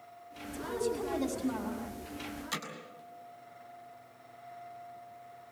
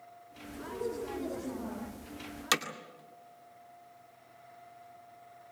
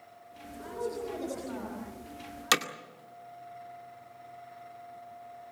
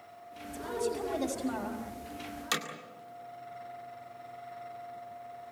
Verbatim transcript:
Why don't you come with us tomorrow?